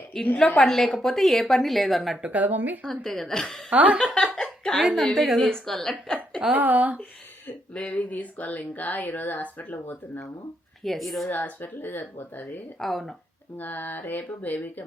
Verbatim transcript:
ఇంట్లో పని లేకపోతే ఏ పని లేదు అన్నట్టు కదా మమ్మీ? అంతే కదా, అంతే కదా, తీసుకోవాలంట. బేబీ తీసుకోవాలి. ఇంకా ఈరోజు హాస్పిటల్కి పోతున్నాము. ఈరోజు హాస్పిటల్ సరిపోతుంది. అవును, ఇంకా రేపు బేబీకి